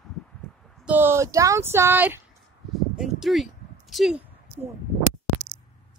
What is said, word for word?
the downside in three, two, one.